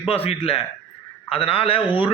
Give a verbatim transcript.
Big pass வீட்டில். அதனால் ஒரு